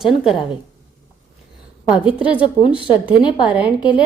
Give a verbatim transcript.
वाचन करावे. पावित्र्य जपून श्रद्धेने पारायण केले